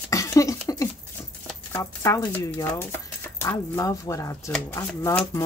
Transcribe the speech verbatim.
I'm telling you, yo. I love what I do. I love